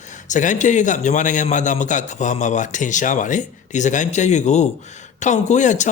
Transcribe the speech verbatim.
စကိုင်းပြည့်ရွက်ကမြန်မာနိုင်ငံမှာသာမကကမ္ဘာမှာပါထင်ရှားပါတယ်ဒီစကိုင်းပြည့်ရွက်ကို ၁၉၆